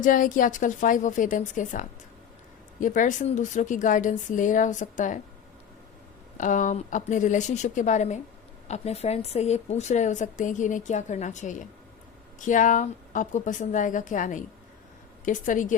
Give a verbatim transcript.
वजह है कि आजकल फाइव ऑफ एटम्स के साथ ये पर्सन दूसरों की गाइडेंस ले रहा हो सकता है, आ, अपने रिलेशनशिप के बारे में अपने फ्रेंड्स से ये पूछ रहे हो सकते हैं कि इन्हें क्या करना चाहिए, क्या आपको पसंद आएगा क्या नहीं, किस तरीके